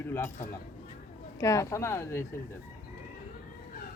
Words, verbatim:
Laksana. Laksana reçel der.